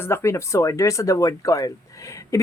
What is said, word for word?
the Queen of Swords. There's the word coil.